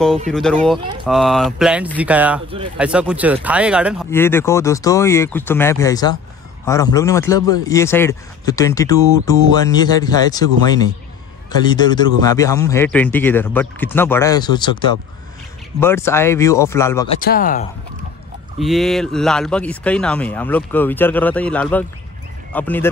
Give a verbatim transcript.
को, फिर उधर वो प्लांट्स दिखाया, ऐसा कुछ था ये गार्डन। ये देखो दोस्तों, ये कुछ तो मैप है ऐसा, और हम लोग ने मतलब ये साइड जो ट्वेंटी टू टू वन ये साइड शायद से घुमा ही नहीं, खाली इधर उधर घुमा। अभी हम है ट्वेंटी के इधर, बट कितना बड़ा है सोच सकते हो आप। Birds eye view of Lalbagh, अच्छा ये लालबाग इसका ही नाम है। हम लोग विचार कर रहा था ये लालबाग अपने इधर